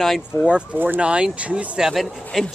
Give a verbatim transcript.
nine four, four nine two seven and